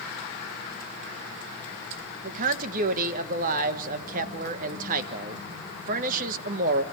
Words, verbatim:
The contiguity of the lives of Kepler and Tycho furnishes a moral